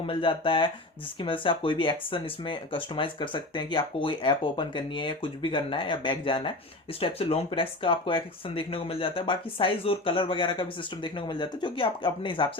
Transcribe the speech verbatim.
मिल जाता है, जिसकी वजह से आप कोई भी एक्शन इसमें कस्टमाइज कर सकते हैं कि आपको कोई ऐप ओपन करनी है या कुछ भी करना है या बैक जाना है। इस टाइप से लॉन्ग प्रेस का आपको एक्शन देखने को मिल जाता है। बाकी साइज और कलर वगैरह का भी सिस्टम देखने को मिल जाता है, जो कि आप अपने हिसाब से